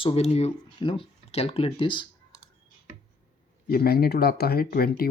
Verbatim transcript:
So when you you know calculate this, ये magnitude आता है ट्वेंटी